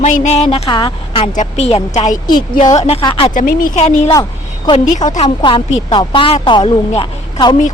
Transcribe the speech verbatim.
ไม่แน่นะคะอาจจะเปลี่ยนใจอีกเยอะนะคะอาจจะไม่มีแค่นี้หรอกคนที่เขาทำความผิดต่อป้าต่อลุงเนี่ยเขามี